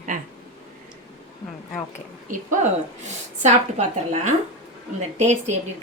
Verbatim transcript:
ஆ okay, இப்போ சாப்பிட்டு பார்த்துடலாம் இந்த டேஸ்ட் எப்படி